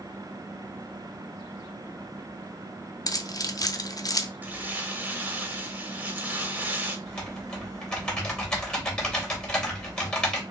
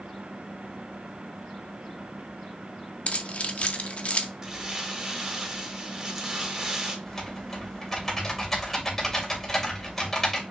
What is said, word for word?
(no speech)